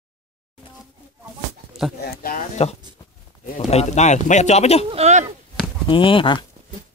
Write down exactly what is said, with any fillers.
cho đây đây mấy cho mấy chứ hả